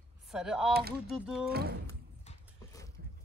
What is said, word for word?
Sarı ahududu.